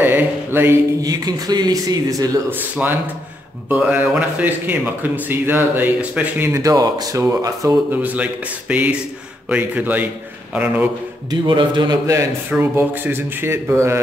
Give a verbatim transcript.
There, like, you can clearly see there's a little slant, but uh, when I first came I couldn't see that, like, especially in the dark, so I thought there was like a space where you could, like, I don't know, do what I've done up there and throw boxes and shit, but uh,